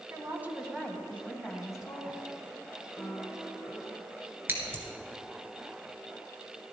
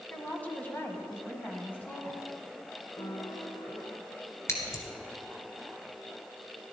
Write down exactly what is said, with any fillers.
Your logic is right. The boyfriend is bad. Um...